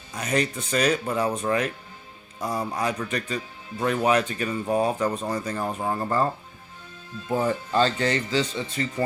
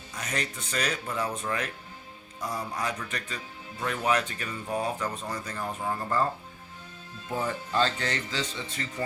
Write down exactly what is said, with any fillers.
I hate to say it, but I was right. Um, I predicted Bray Wyatt to get involved. That was the only thing I was wrong about. But I gave this a two point five.